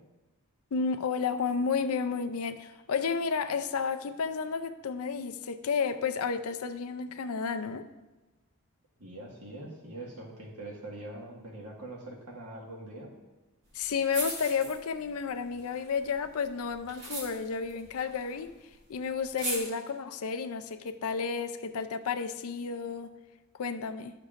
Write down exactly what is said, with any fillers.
Mm, Hola Juan, muy bien, muy bien. Oye, mira, estaba aquí pensando que tú me dijiste que pues ahorita estás viviendo en Canadá, ¿no? Y así es, y eso, ¿te interesaría venir a conocer Canadá algún día? Sí, me gustaría porque mi mejor amiga vive allá, pues no en Vancouver, ella vive en Calgary y me gustaría irla a conocer y no sé qué tal es, qué tal te ha parecido. Cuéntame.